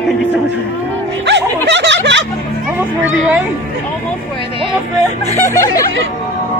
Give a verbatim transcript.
Thank you so much. Almost worthy, right? Almost worthy. Almost there.